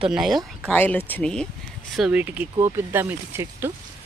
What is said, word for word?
ఉన్నాయో కాయలు వచ్చినాయి. సో వీటికి కోపిద్దాం. ఇది చెట్టు